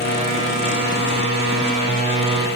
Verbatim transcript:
(no speech)